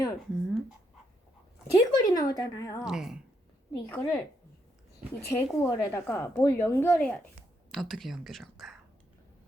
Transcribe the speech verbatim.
음. 제구월이 나오잖아요. 네. 근데 이거를 이 제구월에다가 뭘 연결해야 돼요. 어떻게 연결할까요?